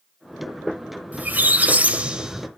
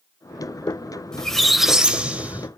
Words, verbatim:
(no speech)